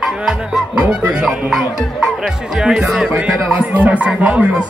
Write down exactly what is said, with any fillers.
Gimana? Ô, coisa boa. Cuidado, vai cada lá, senão vai ficar igual eu.